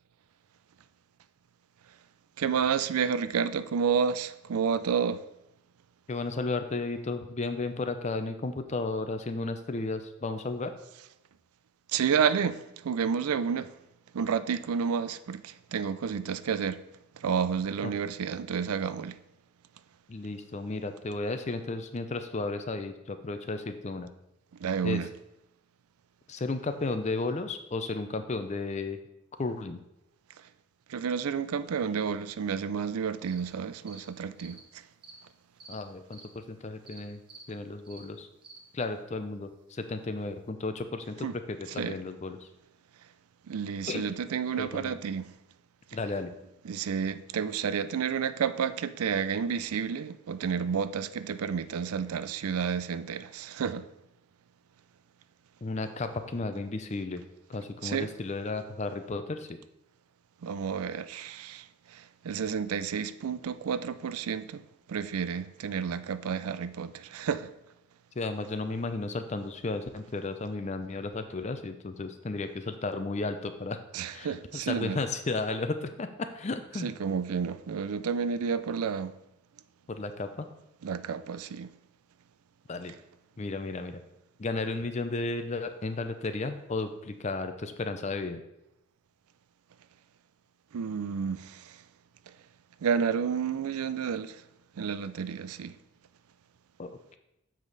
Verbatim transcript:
¿Qué más, viejo Ricardo? ¿Cómo vas? ¿Cómo va todo? Qué bueno saludarte, Dieguito. Bien, bien por acá en el computador haciendo unas trivias. ¿Vamos a jugar? Sí, dale, juguemos de una, un ratico nomás, porque tengo cositas que hacer, trabajos de la Oh, universidad, entonces hagámosle. listo, mira, te voy a decir entonces mientras tú abres ahí, yo aprovecho a decirte una. Da de una. Es ser un campeón de bolos o ser un campeón de curling. Prefiero ser un campeón de bolos, se me hace más divertido, ¿sabes? Más atractivo. A ver, ¿cuánto porcentaje tiene, tiene los bolos? Claro, todo el mundo. setenta y nueve punto ocho por ciento prefiere Sí. también los bolos. Listo, yo te tengo una para Perdón. ti. Dale, dale. Dice, ¿te gustaría tener una capa que te haga invisible o tener botas que te permitan saltar ciudades enteras? Una capa que me haga invisible, casi como el Sí, estilo de la Harry Potter, sí. vamos a ver. El sesenta y seis punto cuatro por ciento prefiere tener la capa de Harry Potter. Sí, además yo no me imagino saltando ciudades enteras, a mí me dan miedo las alturas y entonces tendría que saltar muy alto para Sí, pasar de no. una ciudad a la otra Sí, como que no. No, yo también iría por la, por la capa. la capa, sí. Dale, mira, mira, mira. Ganar un millón de la- en la lotería o duplicar tu esperanza de vida. Mm, ganar un millón de dólares en la lotería, sí. Ok.